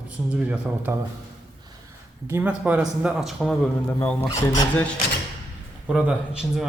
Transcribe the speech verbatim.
Üçüncü bir yataq otağı. Qiymət barəsində açıqlama bölümündə məlumat veriləcək. Burada ikinci